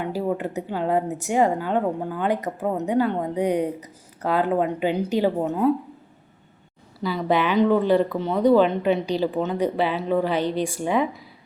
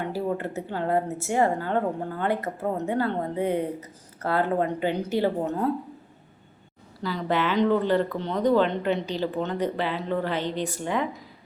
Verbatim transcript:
வண்டி ஓட்டுறதுக்கு நல்லா இருந்துச்சு. அதனால் ரொம்ப நாளைக்கு அப்புறம் வந்து நாங்கள் வந்து காரில் ஒன் டுவெண்ட்டியில் போனோம். நாங்கள் பெங்களூரில் இருக்கும் போது ஒன் டுவெண்ட்டியில் போனது, பெங்களூர் ஹைவேஸில்.